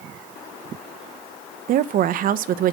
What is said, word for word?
Therefore, a house with which